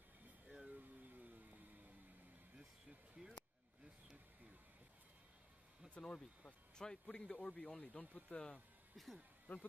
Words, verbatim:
uh, this shit here and this shit here. What's an Orbi? Try putting the Orbi only. Don't put the. Don't put.